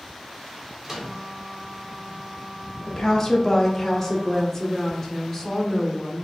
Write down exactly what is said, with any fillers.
A passerby cast a glance around him, saw no one,